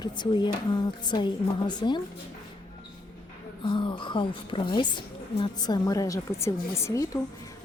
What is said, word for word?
Працює цей магазин Half Price. Це мережа по цілому світу.